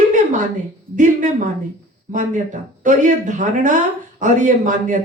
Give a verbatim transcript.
में माने, दिल में माने मान्यता। तो ये धारणा और ये मान्यता